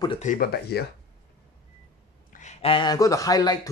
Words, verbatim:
put the table back here. And I'm going to highlight